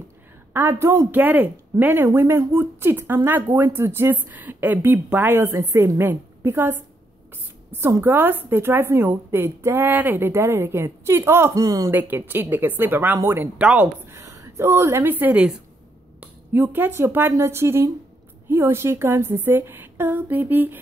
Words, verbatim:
I don't get it. Men and women who cheat. I'm not going to just uh, be biased and say men. Because some girls, they drive me, oh, they daddy, they daddy, they can cheat. Oh, hmm, they can cheat. They can sleep around more than dogs. So let me say this. You catch your partner cheating. He or she comes and say, oh, baby,